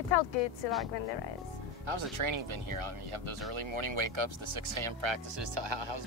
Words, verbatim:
It felt good to like win the race. How's the training been here? I mean, you have those early morning wake-ups, the six A M practices. How, how's